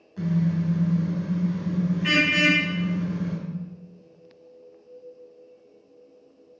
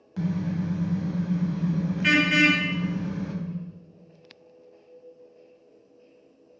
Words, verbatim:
(no speech)